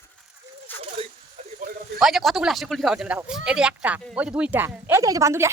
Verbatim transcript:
ওই যে কতগুলো আসছে কুলফি খাওয়ার জন্য দেখো, এই যে একটা, ওই যে দুইটা, এই যে এই যে বান্ধবী